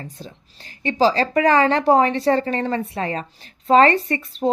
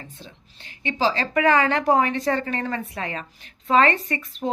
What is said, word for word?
Answer. ഇപ്പോൾ എപ്പോഴാണ് point ചേർക്കണേന്ന് മനസ്സിലായ? Five six four